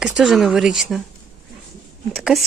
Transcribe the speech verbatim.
Якась теж новорічна. Така